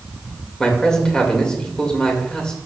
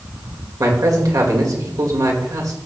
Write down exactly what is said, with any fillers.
My present happiness equals my past